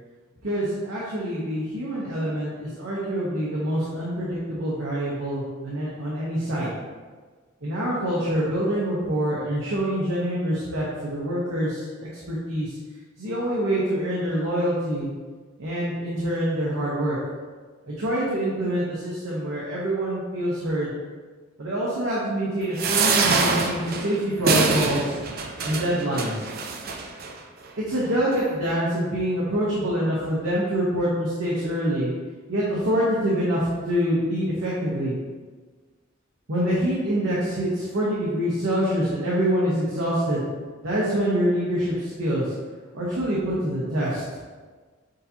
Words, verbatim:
Because actually, the human element is arguably the most unpredictable variable on, a- on any site. In our culture, building rapport and showing genuine respect for the workers' expertise is the only way to earn their loyalty and, in turn, their hard work. I try to implement a system where everyone feels heard, but I also have to maintain a firm commitment to safety protocols and deadlines. It's a delicate dance of being approachable enough for them to report mistakes early, yet authoritative enough to lead effectively. When the heat index hits forty degrees Celsius and everyone is exhausted, that is when your leadership skills are truly put to the test.